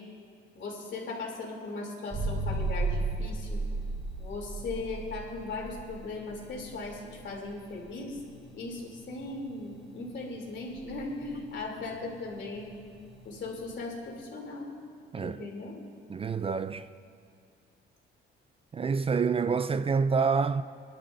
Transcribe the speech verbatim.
você está passando por uma situação familiar difícil, você está com vários problemas pessoais que te fazem infeliz, isso sem, infelizmente, né, afeta também o seu sucesso profissional, É, entendeu? é verdade. É isso aí, o negócio é tentar